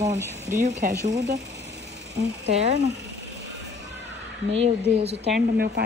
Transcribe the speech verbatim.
Bom de frio que ajuda. Um terno. Meu Deus, o terno do meu pai